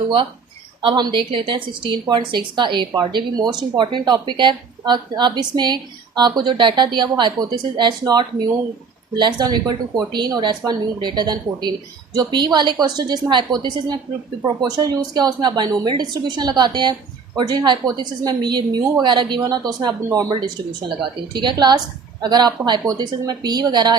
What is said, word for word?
हुआ। अब हम देख लेते हैं सिक्सटीन पॉइंट सिक्स का ए पार्ट, जो भी मोस्ट इंपॉर्टेंट टॉपिक है। अब इसमें आपको जो डाटा दिया वो hypothesis H not mu less than equal to fourteen और H one mu greater than fourteen. जो पी वाले क्वेश्चन जिसमें हाइपोथेसिस में प्रोपोर्शनल यूज़ किया उसमें आप बाइनोमियल डिस्ट्रीब्यूशन लगाते हैं, और जिन हाइपोथेसिस में म्यू वगैरह गिवन हो तो उसमें आप नॉर्मल डिस्ट्रीब्यूशन लगाते हैं। ठीक है क्लास, अगर आपको हाइपोथेसिस में पी वगैरह